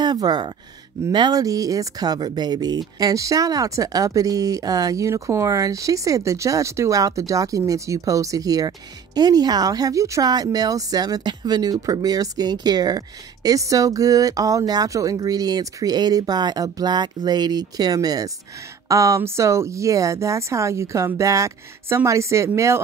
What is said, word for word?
Ever. Melody is covered, baby. And shout out to Uppity uh, Unicorn. She said the judge threw out the documents you posted here. Anyhow, have you tried Mel's seventh Avenue Premier Skincare? It's so good. All natural ingredients created by a black lady chemist. Um, so yeah, that's how you come back. Somebody said Mel